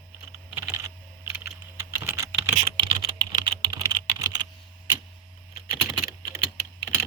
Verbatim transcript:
(no speech)